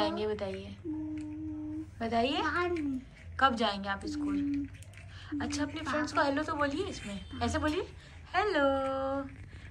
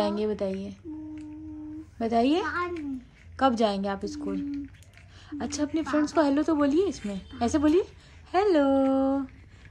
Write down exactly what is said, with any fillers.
जाएंगे बताइए बताइए कब जाएंगे आप स्कूल? अच्छा अपने फ्रेंड्स को हेलो तो बोलिए, इसमें ऐसे बोलिए हेलो।